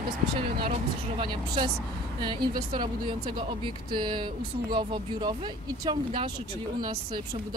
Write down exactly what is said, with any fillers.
bezpośrednio na rogu skrzyżowania przez inwestora budującego obiekt usługowo-biurowy i ciąg dalszy, czyli u nas przebudowa